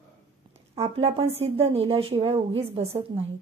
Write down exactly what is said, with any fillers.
आपला पण सिद्ध नेल्याशिवाय उगीच बसत नाहीत.